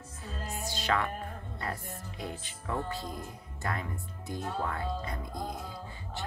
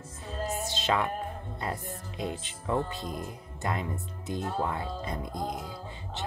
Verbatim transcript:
Shop, S H O P, Diamonds, D Y M E.